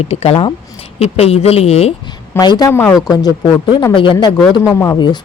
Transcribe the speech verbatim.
விட்டுக்கலாம். இப்போ இதிலேயே மைதா மாவு கொஞ்சம் போட்டு நம்ம எந்த கோதுமை மாவு யூஸ்